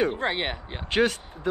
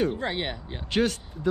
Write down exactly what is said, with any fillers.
Right, yeah, yeah. Just the